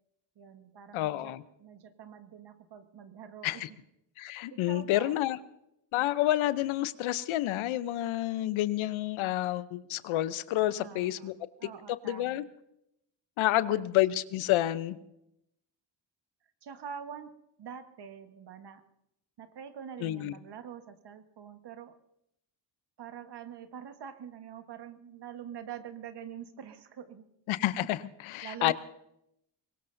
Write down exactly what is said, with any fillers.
'Yun parang medyo Oo. medyo tamad din ako 'pag maglaro, eh. Ikaw Hmm, pero ba? na nakakawala din ng stress 'yan, ah, yung mga ganiyang, um, scroll-scroll sa Oo, Facebook at oo, TikTok, 'di ba? tama. Nakaka-good Oo. vibes minsan. 'Tsaka once dati 'di ba na na-try ko na rin 'yan Mm. maglaro sa cellphone, pero parang ano, eh, para sa'kin lang 'yon, parang lalong nadadagdagan yung stress ko, eh. Lalo At